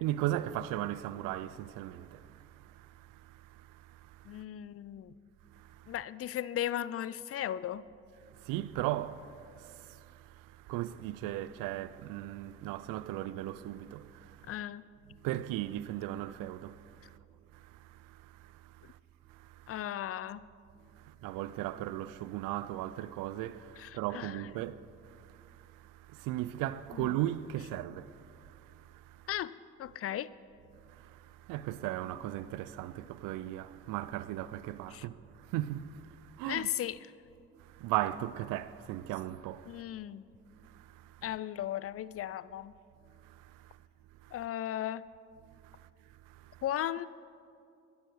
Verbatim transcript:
Quindi cos'è che facevano i samurai essenzialmente? Mm, beh, difendevano il feudo. Sì, però, s- come si dice, cioè, mm, no, se no te lo rivelo subito. Eh, Per chi difendevano il feudo? ah, A volte era per lo shogunato o altre cose, però comunque significa colui che serve. ah, ok. E questa è una cosa interessante che puoi marcarti da qualche parte. Eh sì. Vai, tocca a te, sentiamo un po'. Mm, allora, vediamo. Eh, quan-